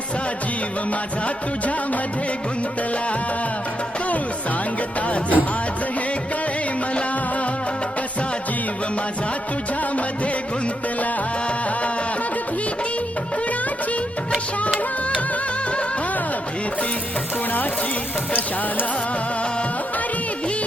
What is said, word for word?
सा जीव माझा तुझ्यामध्ये गुंतला, तू सांगताच आज हे कळे मला, कसा जीव माझा तुझ्यामध्ये गुंतला. मग भीती कुणाची कशाला, हा भीती कुणाची कशाला.